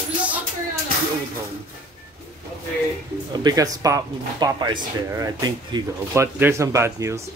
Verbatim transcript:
We look after the old home. Okay. Uh, because Pop, Papa is there, I think he go. But there's some bad news.